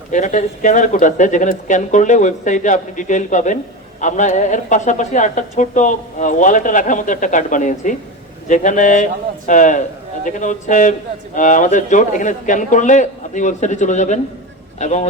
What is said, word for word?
এর একটা scanner code আছে যেখানে স্ক্যান করলে ওয়েবসাইটে আপনি ডিটেইল পাবেন। আমরা এর পাশাপাশি আরেকটা ছোট ওয়ালেটে রাখার মতো একটা কার্ড বানিয়েছি যেখানে যেখানে হচ্ছে আমাদের জোট, এখানে স্ক্যান করলে আপনি ওয়েবসাইটে চলে যাবেন এবং